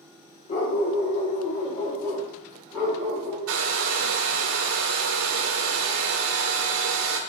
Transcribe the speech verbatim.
(no speech)